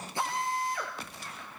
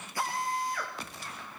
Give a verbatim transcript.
(no speech)